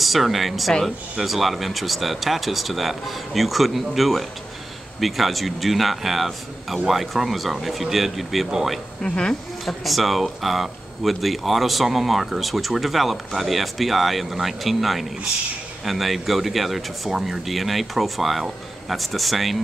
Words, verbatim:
surname, so right. that there's a lot of interest that attaches to that. You couldn't do it because you do not have a Y chromosome. If you did, you'd be a boy. Mm-hmm. Okay. So uh, with the autosomal markers, which were developed by the F B I in the nineteen nineties, and they go together to form your D N A profile, that's the same